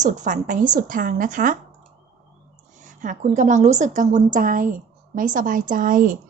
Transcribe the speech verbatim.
สุดฝันไปให้สุดทางนะคะหากคุณกำลังรู้สึกกังวลใจไม่สบายใจ